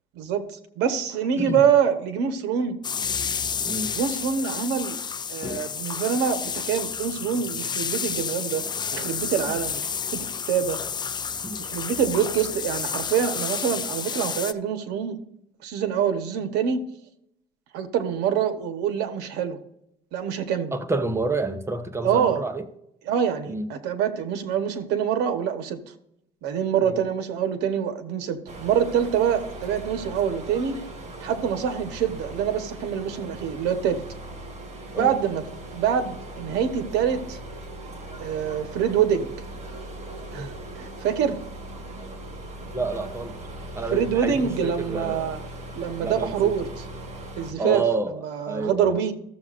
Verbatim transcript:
بالظبط. بس نيجي بقى لجيم اوف ثرون. مم. جيم اوف ثرون عمل آه، بالنسبه لي انا متكامل. جيم اوف ثرون يخرب بيت الجمال ده، يخرب بيت العالم، يخرب بيت الكتابه، يخرب بيت البلوت تويست. يعني حرفيا انا مثلا على فكره انا تابعت جيم اوف ثرون السيزون الاول والسيزون الثاني اكتر من مره، وبقول لا مش حلو، لا مش هكمل. اكتر من مره يعني اتفرجت كام مره اه عليه؟ اه يعني مم. تابعت الموسم الاول والموسم الثاني مره ولا وسبته، بعدين مره تانية مم. الموسم الاول وتاني وبعدين سبته، المره الثالثه بقى تابعت الموسم الاول وتاني. حد نصحني بشده ان انا بس اكمل الموسم الاخير اللي هو الثالث. بعد ما بعد نهايه الثالث آه فريد وودنج فاكر لا لا خالص، انا فريد الحقيقي وودنج مش فاكر. لما لما لا ذبح نسيت. روبرت الزفاف اه لما ايوه غدروا بيه.